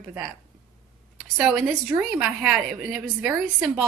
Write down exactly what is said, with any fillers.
of that. So in this dream I had, and it was very symbolic